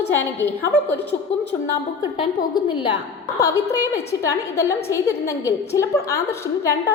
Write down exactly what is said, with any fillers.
ജാനകി, അവൾക്കൊരു ചുക്കും ചുണ്ണാമ്പും കിട്ടാൻ പോകുന്നില്ല. പവിത്രയെ വെച്ചിട്ടാണ് ഇതെല്ലാം ചെയ്തിരുന്നെങ്കിൽ ചിലപ്പോൾ ആദർശിന് രണ്ടാം